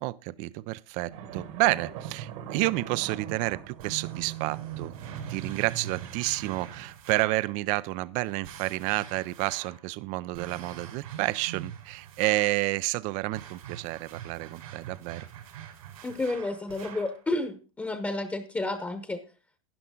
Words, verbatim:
Ho capito, perfetto. Bene, io mi posso ritenere più che soddisfatto. Ti ringrazio tantissimo per avermi dato una bella infarinata e ripasso anche sul mondo della moda e del fashion. È stato veramente un piacere parlare con te, davvero. Anche per me è stata proprio una bella chiacchierata, anche